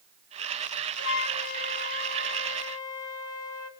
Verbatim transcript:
(no speech)